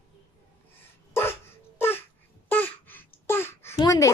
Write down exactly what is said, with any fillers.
ಮುಂದೆ